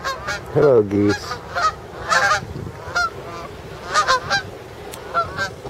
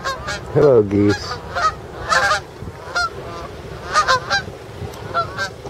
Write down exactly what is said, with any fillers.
Hello, geese.